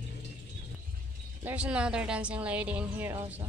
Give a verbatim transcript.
There's another dancing lady in here also.